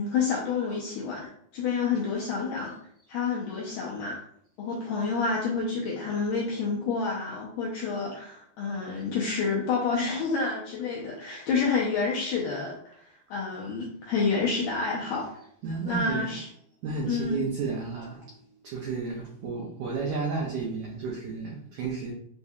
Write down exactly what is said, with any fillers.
和小动物一起玩，这边有很多小羊，还有很多小马。我和朋友啊就会去给它们喂苹果啊，或者嗯就是抱抱山啊之类的，就是很原始的，嗯很原始的爱好。那那很那是那很亲近嗯自然了。就是我我在加拿大这边，就是平时